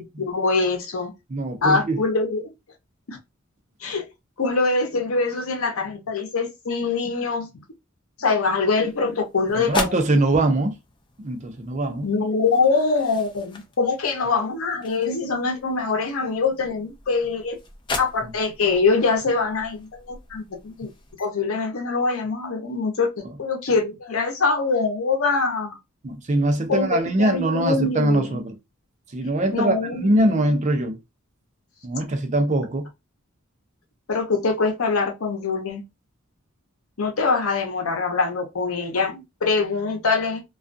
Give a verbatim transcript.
como eso. No, ¿por Ah, qué? culo, culo debe ser grueso si en la tarjeta dice sí, niños. O sea, algo del protocolo de... No, entonces no vamos. Entonces no vamos. No, ¿cómo que no vamos a ir si son nuestros mejores amigos? Tenemos que ir, aparte de que ellos ya se van a ir, posiblemente no lo vayamos a ver en mucho tiempo. Yo quiero ir a esa boda. No, si no aceptan a la niña, no nos aceptan a nosotros. Si no entra no. la niña, no entro yo. No, es que así tampoco. Pero ¿qué te cuesta hablar con Julia? No te vas a demorar hablando con ella. Pregúntale